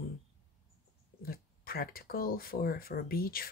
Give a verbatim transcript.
like practical for for a beach.